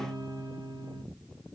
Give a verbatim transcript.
(no speech)